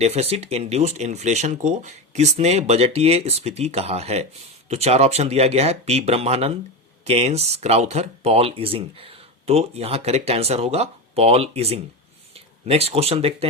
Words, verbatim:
Deficit induced inflation को किसने बजटीय स्फीति कहा है? तो चार ऑप्शन दिया गया है, पी ब्रह्मानंद, केन्स, क्राउथर, पॉल इजिंग। तो यहां करेक्ट आंसर होगा पॉल इजिंग। नेक्स्ट क्वेश्चन देखते हैं।